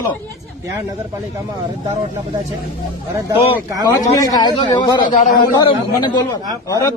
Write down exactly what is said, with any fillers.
ત્યાં નગરપાલિકામાં અરજદારો એટલા બધા છે. અરજદારો મને બોલવા